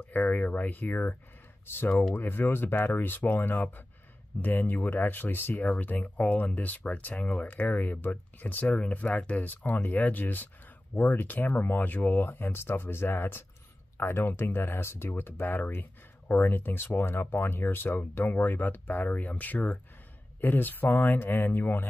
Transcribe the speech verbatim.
area right here. So if it was the battery swelling up, then you would actually see everything all in this rectangular area. But considering the fact that it's on the edges where the camera module and stuff is at, I don't think that has to do with the battery or anything swelling up on here. So don't worry about the battery. I'm sure it is fine and you won't